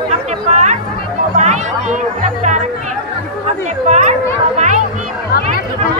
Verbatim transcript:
अपने पास मोबाइल की सुरक्षा रखें। अपने पास मोबाइल की